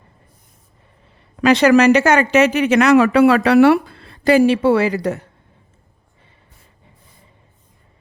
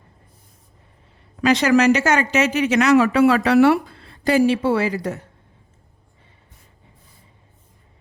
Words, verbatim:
Measurement കറക്റ്റായിട്ടിരിക്കണം, അങ്ങോട്ടും ഇങ്ങോട്ടൊന്നും തെന്നിപ്പോവരുത്.